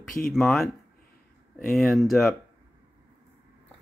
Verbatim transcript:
Piedmont, and uh,